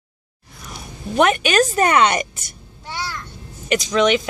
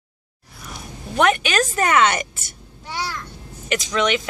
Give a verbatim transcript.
What is that? Fast. It's really fast.